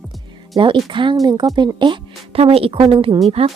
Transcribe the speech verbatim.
แล้วอีกข้างนึงก็เป็นเอ๊ะทำไมอีกคนนึงถึงมีผ้า